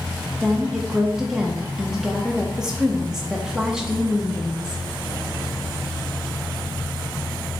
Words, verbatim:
Then it cloaked again, and gathered up the spoons that flashed in the moonbeams.